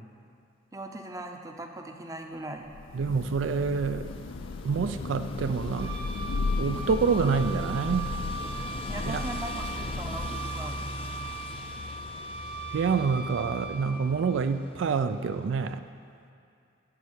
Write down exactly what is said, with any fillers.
両手じゃないと抱っこできないぐらい。でもそれもし買ってもな置くところがないんじゃない？部屋の中なんか物がいっぱいあるけどね。